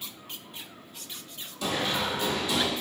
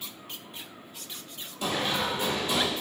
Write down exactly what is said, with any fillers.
(no speech)